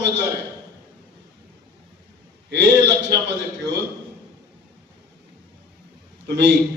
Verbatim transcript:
उमेदवार आहे हे लक्षामध्ये ठेवून तुम्ही